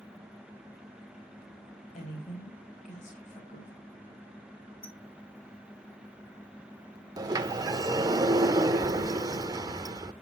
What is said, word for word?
Anything gets